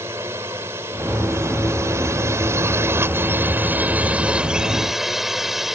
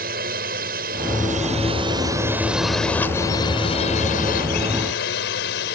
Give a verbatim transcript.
(no speech)